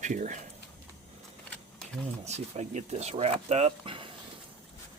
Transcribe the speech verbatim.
here. Okay, let's see if I can get this wrapped up.